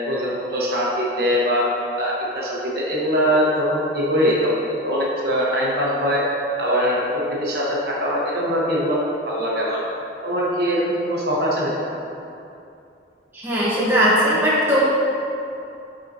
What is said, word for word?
প্রজাতন্ত্র সার দিতে বা আহ, কীটনাশক দিতে, এগুলা যখন ই করি তখন কিন্তু অনেক টাইম পাস হয়, আবার প্রকৃতির সাথে থাকা হয়, এগুলো আর কি, এগুলো খুব ভালো লাগে আমার। তোমার কি এরকম কোনো শখ আছে নাকি? হ্যাঁ, সেটা আছে, বাট